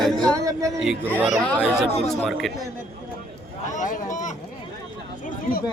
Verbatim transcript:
ఈ గురువారం vegetables market.